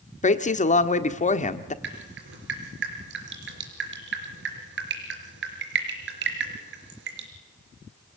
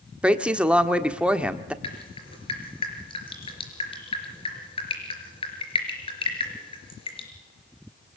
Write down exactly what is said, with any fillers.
Freight sees a long way before him. Th-